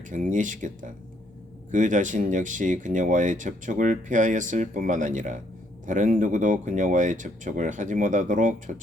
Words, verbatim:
격리시켰다. 그 자신 역시 그녀와의 접촉을 피하였을 뿐만 아니라 다른 누구도 그녀와의 접촉을 하지 못하도록 조치